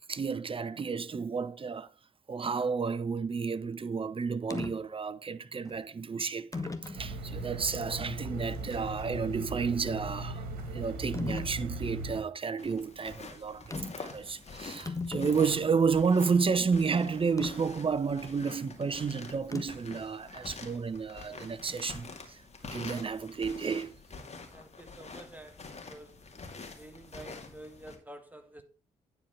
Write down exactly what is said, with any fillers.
clear clarity as to what uh, or how uh, you will be able to uh, build a body or uh, get get back into shape. So that's uh, something that uh, you know defines uh, you know taking action, create uh, clarity over time in a lot of different areas. So it was it was a wonderful session we had today. We spoke about multiple different questions and topics. We'll uh, ask more in uh, the next session. Till then, have a great day. Thank you so much, and it was really nice knowing your thoughts on this